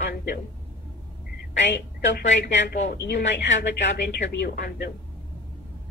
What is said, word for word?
on Zoom, right? So for example, you might have a job interview on Zoom.